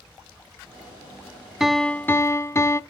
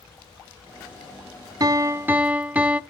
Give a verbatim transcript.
(no speech)